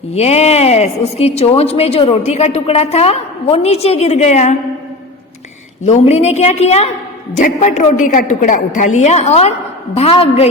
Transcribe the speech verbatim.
Yes, उसकी चोंच में जो रोटी का टुकड़ा था वो नीचे गिर गया। लोमड़ी ने क्या किया? झटपट रोटी का टुकड़ा उठा लिया और भाग गई।